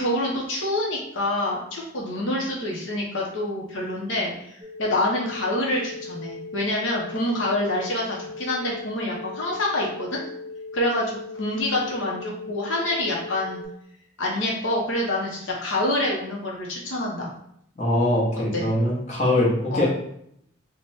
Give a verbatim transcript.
겨울은 또 추우니까 춥고 눈 올 수도 있으니까 또 별론데 야, 나는 가을을 추천해. 왜냐면 봄, 가을 날씨가 다 좋긴 한데 봄은 약간 황사가 있거든? 그래가지고 공기가 좀 안 좋고 하늘이 약간 안 예뻐. 그래서 나는 진짜 가을에 오는 거를 추천한다. 어, 오케이. 어때? 그러면 가을. 오케이. 어.